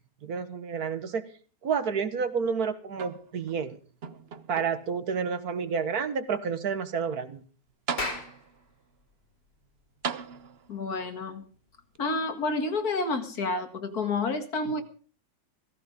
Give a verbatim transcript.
Yo creo que son bien grandes. Entonces, cuatro, yo entiendo que un número como bien para tú tener una familia grande, pero que no sea demasiado grande. Bueno. Ah, bueno, yo creo que demasiado, porque como ahora está muy